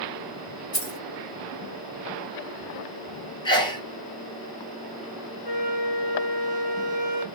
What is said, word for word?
(no speech)